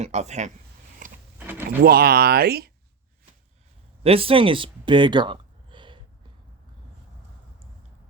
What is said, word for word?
of him. Why? This thing is bigger.